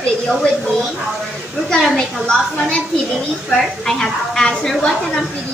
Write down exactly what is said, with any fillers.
Video with me. We're gonna make a lot of fun activities first. I have to ask her what kind of video